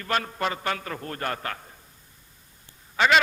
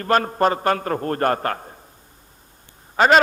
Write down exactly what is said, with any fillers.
जीवन परतंत्र हो जाता है। अगर